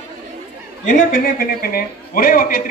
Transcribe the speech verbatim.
என்ன பெண்ணே பெண்ணே பெண்ணே ஒரே வார்த்தையை